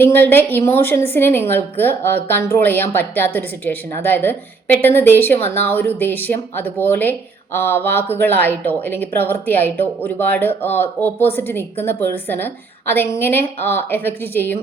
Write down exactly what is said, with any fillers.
നിങ്ങളുടെ ഇമോഷൻസിനെ നിങ്ങൾക്ക് കൺട്രോൾ ചെയ്യാൻ പറ്റാത്തൊരു സിറ്റുവേഷൻ, അതായത് പെട്ടെന്ന് ദേഷ്യം വന്ന ആ ഒരു ദേഷ്യം അതുപോലെ വാക്കുകളായിട്ടോ അല്ലെങ്കിൽ പ്രവൃത്തിയായിട്ടോ ഒരുപാട് ഓപ്പോസിറ്റ് നിൽക്കുന്ന പേഴ്സണ് അതെങ്ങനെ എഫക്റ്റ് ചെയ്യും